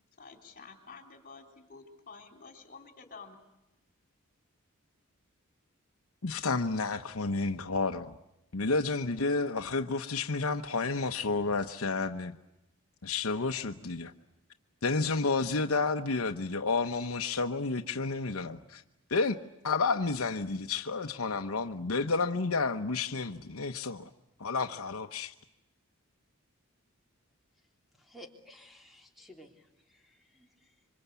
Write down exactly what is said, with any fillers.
تا شهروند بازی بود پایین باشه امید ادامه. گفتم نکن این کارو. میلا جان دیگه آخه گفتش میرم پایین، ما صحبت کردیم اشتباه شد دیگه. دنیز جان بازی رو در بیا دیگه. آرمان مشتبه یکی رو نمیدونم ببین اول میزنی دیگه چیکارت کنم رامین؟ بهت دارم میگم گوش نمیدی. نکس آقا حالم خراب شد. هی. چی بگم